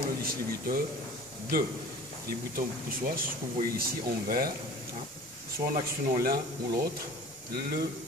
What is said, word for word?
Le distributeur, deux, les boutons poussoirs, ce que vous voyez ici en vert. Soit en actionnant l'un ou l'autre, le